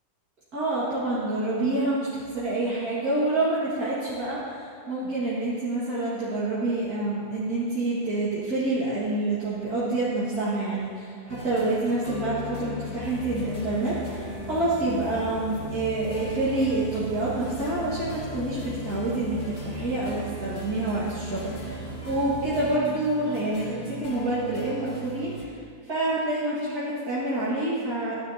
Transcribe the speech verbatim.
آه طبعًا جرّبيها مش هتخسري أي حاجة، ولو ما نفعتش بقى ممكن إن أنتِ مثلًا تجرّبي آمم، إن أنتِ ت تقفلي ال التطبيقات ديّة نفْسها يعني، حتى لو لقيتِ نفْسِك بعد فترة بتفتحي أنتِ الإنترنت خلاص يبقى آمم، آآ، اقفلي التطبيقات نفْسها علشان ما تكونيش بتتعودي إنِّك تفتحيها أو تستخدميها وقت الشغل، وبكده برضه يعني هتمسكي الموبايل تلاقيهم مقفولين، فهتلاقي ما فيش حاجة تتعمل عليه ف